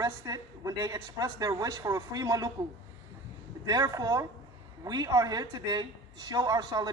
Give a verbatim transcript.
It when they expressed their wish for a free Maluku. Therefore, we are here today to show our solidarity.